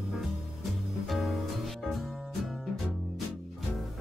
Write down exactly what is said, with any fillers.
(no speech)